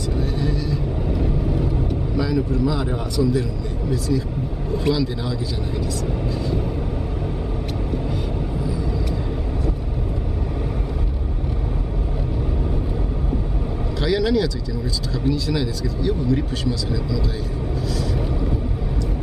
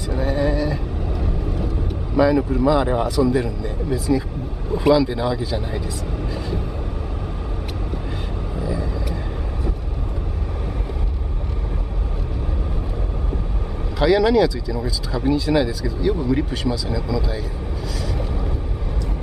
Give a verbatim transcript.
ですよね。前の車あれは遊んでるんで別に不安定なわけじゃないです。タイヤ何がついてるのかちょっと確認してないですけど、よくグリップしますよねこのタイヤ。